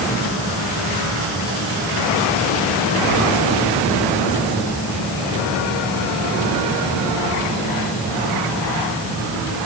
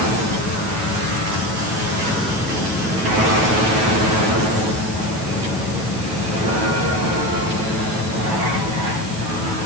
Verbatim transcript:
(no speech)